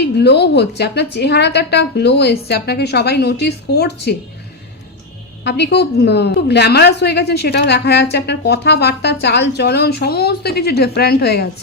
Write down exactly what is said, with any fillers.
Glow হচ্ছে, আপনার চেহারাতে একটা গ্লো এসছে, আপনাকে সবাই নোটিস করছে, আপনি খুব খুব গ্ল্যামারাস হয়ে গেছেন সেটাও দেখা যাচ্ছে। আপনার কথাবার্তা, চাল চলন সমস্ত কিছু ডিফারেন্ট হয়ে গেছে।